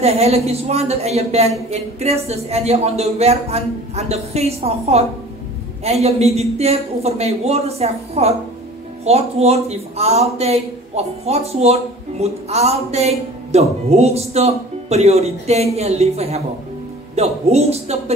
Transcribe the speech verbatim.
De Heilige is wandelt en je bent in Christus en je onderwerpt aan, aan de geest van God en je mediteert over mijn woorden, zegt God, Gods woord heeft altijd, of Gods woord moet altijd de hoogste prioriteit in je leven hebben. De hoogste prioriteit.